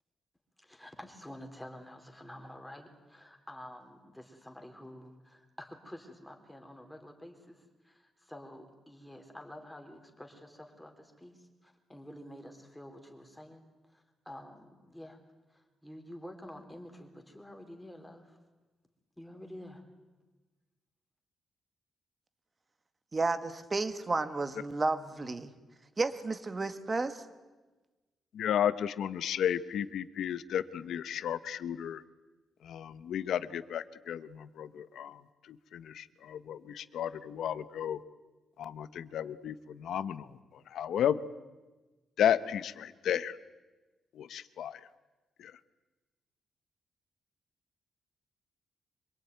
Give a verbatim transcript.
I just want to tell him that was a phenomenal write. Um, this is somebody who pushes my pen on a regular basis. So, yes, I love how you expressed yourself throughout this piece and really made us feel what you were saying. Um, yeah, you you working on imagery, but you're already there, love. You're already there. Yeah, the space one was lovely. Yes, Mister Whispers? Yeah, I just want to say P P P is definitely a sharpshooter. Um, we got to get back together, my brother, um, to finish uh, what we started a while ago. Um, I think that would be phenomenal. But however, that piece right there was fire. Yeah.